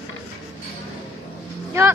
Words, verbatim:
Ja.